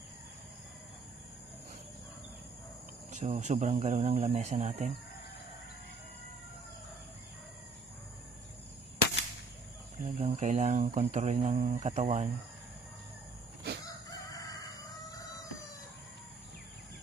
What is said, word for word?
So sobrang galaw ng lamesa natin. Talagang kailangan kontrol ng katawan.